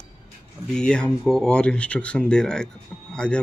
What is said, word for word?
अभी ये हमको और इंस्ट्रक्शन दे रहा है, आजा